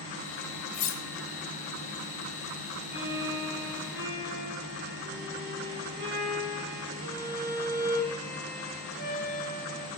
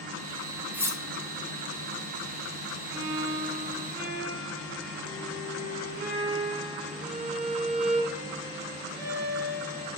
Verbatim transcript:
(no speech)